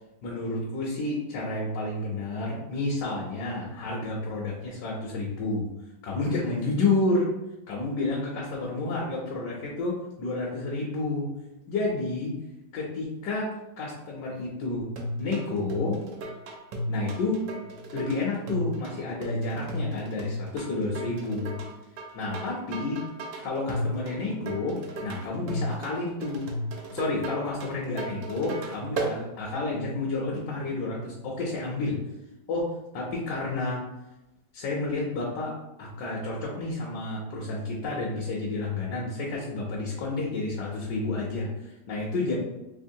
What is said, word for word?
Menurutku sih cara yang paling benar, misalnya harga produknya seratus ribu, kamu jangan jujur. Kamu bilang ke customermu harga produknya itu dua ratus ribu. Jadi, ketika customer itu nego, nah itu lebih enak tuh, masih ada jaraknya kan dari seratus ke dua ratus ribu. Nah, tapi kalau customernya nego, nah kamu bisa akalin tuh. Sorry, kalau customernya nggak nego, kamu bisa akalin, jangan kamu jual lagi harga dua ratus. Oke, saya ambil. Oh, tapi karena saya melihat Bapak akan cocok nih sama perusahaan kita dan bisa jadi langganan, saya kasih Bapak diskon deh jadi seratus ribu aja. Nah, itu